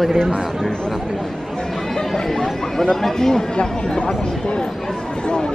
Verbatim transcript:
Look at him. Bon appétit.